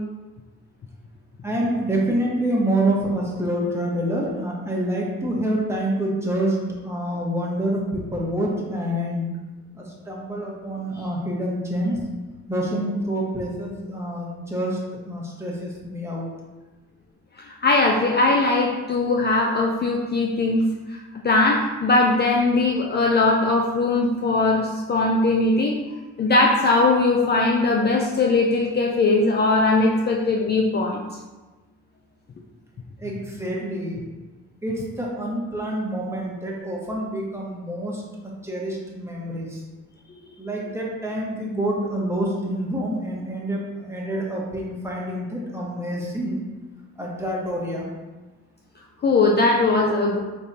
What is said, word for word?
I am definitely more of a slow traveler. Uh, I like to have time to just uh, wander, people watch, and uh, stumble upon uh, hidden gems. Rushing through places uh, just uh, stresses me out. I agree. I like to have a few key things planned, but then leave a lot of room for spontaneity. That's how you find the best little cafes or unexpected viewpoints. Exactly. It's the unplanned moment that often become most uh, cherished memories. Like that time we got uh, lost in Rome and ended ended up in finding that amazing uh, trattoria. Oh, that was a